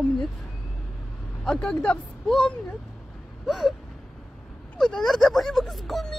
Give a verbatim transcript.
А когда вспомнят, мы, наверное, будем эксгумировать.